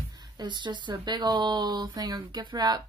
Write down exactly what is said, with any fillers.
It's just a big old thing of gift wrap.